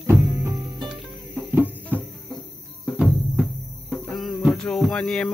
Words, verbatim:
嗯，我就往年。